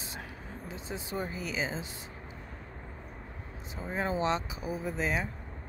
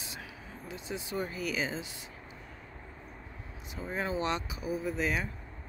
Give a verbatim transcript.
This is where he is. So we're gonna walk over there.